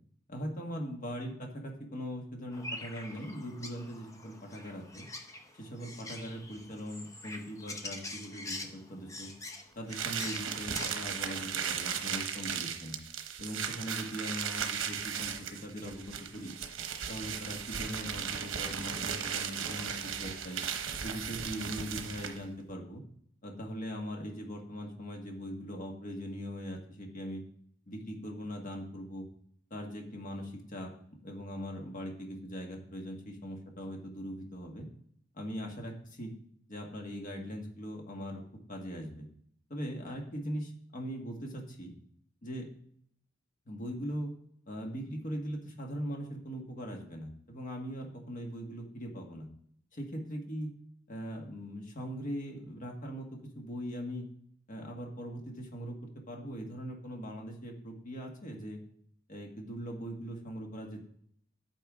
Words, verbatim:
আ হয়তো আমার বাড়ির কাছাকাছি কোনো সে ধরনের পাঠাগার নেই। দূর-দূরান্তে যে সকল পাঠাগার আছে, সে সকল পাঠাগারের পরিচালন কমিটি বা ট্রাস্টি বোর্ডের যে সকল সদস্য, তাদের সঙ্গে এই বিষয়ে কথা বলা যেতে পারে। আপনি উত্তম বলেছেন। এবং সেখানে যদি আমি আমার বিষয়টি সম্পর্কে তাদের অবগত করি, তাহলে তারা কি ধরনের মাধ্যমে পরামর্শ দেবেন, কি ধরনের ফিডব্যাক চায়, এই বিষয়টি নির্দ্বিধায় জানতে পারবো। আ তাহলে আমার এই যে বর্তমান সময়ে যে বইগুলো অপ্রয়োজনীয় হয়ে আছে, সেটি আমি বিক্রি করব না দান করব, তার যে একটি মানসিক চাপ এবং আমার বাড়িতে কিছু জায়গার প্রয়োজন, সেই সমস্যাটাও হয়তো দূরীভূত হবে। আমি আশা রাখছি যে আপনার এই গাইডলাইনস গুলো আমার খুব কাজে আসবে। তবে আরেকটি জিনিস আমি বলতে চাচ্ছি যে বইগুলো আ বিক্রি করে দিলে তো সাধারণ মানুষের কোনো উপকার আসবে না এবং আমিও আর কখনো এই বইগুলো ফিরে পাবো না। সেক্ষেত্রে কি আ উম সংগ্রহে রাখার মতো কিছু বই আমি আ আবার পরবর্তীতে সংগ্রহ করতে পারবো? এ ধরনের কোনো বাংলাদেশে প্রক্রিয়া আছে যে এ দুর্লভ বইগুলো সংগ্রহ করা যেত?